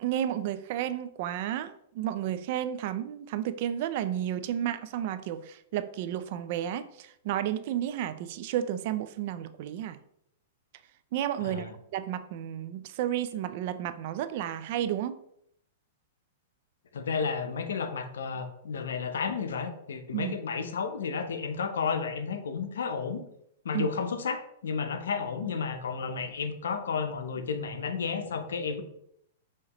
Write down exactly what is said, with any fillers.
nghe mọi người khen quá, mọi người khen Thám Thám Tử Kiên rất là nhiều trên mạng, xong là kiểu lập kỷ lục phòng vé ấy. Nói đến phim Lý Hải thì chị chưa từng xem bộ phim nào của Lý Hải. Nghe mọi người nói À, lật mặt, series mặt lật mặt nó rất là hay đúng không? thực ra là mấy cái lật mặt ờ, đợt này là tám thì phải, thì Ừ. mấy cái bảy sáu thì đó thì em có coi và em thấy cũng khá ổn, mặc Ừ. dù không xuất sắc nhưng mà nó khá ổn. Nhưng mà còn lần này em có coi mọi người trên mạng đánh giá xong cái em